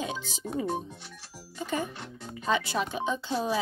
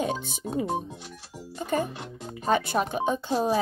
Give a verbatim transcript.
Ooh. Okay. Hot chocolate eclair.